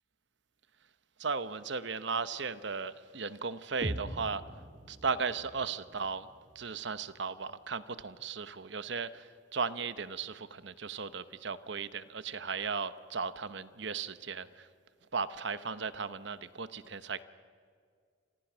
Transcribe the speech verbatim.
在我们这边拉线的人工费的话，大概是二十刀至三十刀吧，看不同的师傅，有些专业一点的师傅可能就收得比较贵一点，而且还要找他们约时间，把牌放在他们那里，过几天才